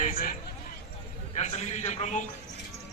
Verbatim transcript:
या समितीचे प्रमुख